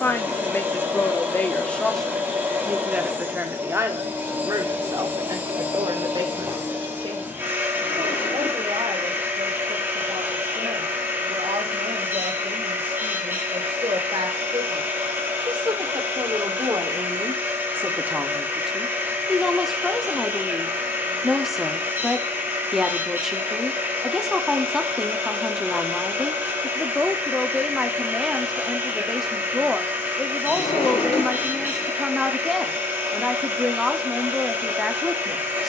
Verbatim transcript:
trying to make this boat obey your instructions, you can then return to the island, submerge yourself, and enter the door in the basement of the chamber. Over the island, those ships about the stern, where Ozma and Dorothy and Stephen are still fast asleep. Just look at that poor little boy, Amy, said the tall handkerchief. He's almost frozen, I believe. No, sir, but, he added more cheerfully, I guess I'll find something if I hunt around lively. If the boat could obey my commands to enter the basement door, it would also obey my commands to come out again, and I could bring Ozma and Dorothy back with me.